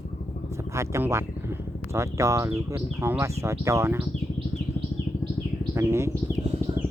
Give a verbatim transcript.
สภาจังหวัดสจ.หรือเพื่อนท้องว่าสจ.นะครับวันนี้